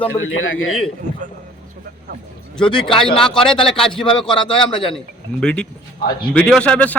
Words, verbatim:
যদি কাজ না করে তাহলে কাজ কিভাবে করাতে হয় আমরা জানি। বিডিও সাহেবের